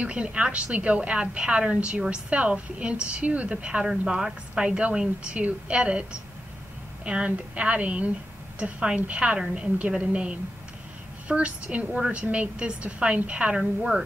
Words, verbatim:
You can actually go add patterns yourself into the pattern box by going to Edit and adding Define Pattern and give it a name. First, in order to make this Define Pattern work,